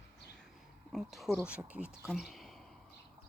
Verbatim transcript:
От хороша квітка.